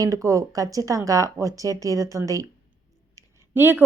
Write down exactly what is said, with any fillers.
ఇందుకు ఖచ్చితంగా వచ్చే తీరుతుంది. నీకు